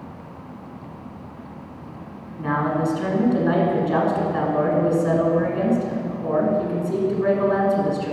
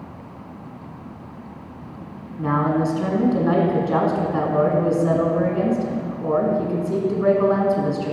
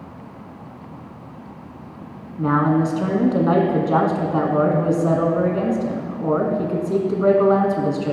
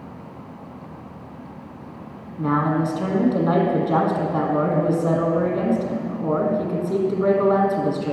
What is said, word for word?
Now in this tournament, a knight could joust with that lord who was set over against him, or he could seek to break a lance with his traitor.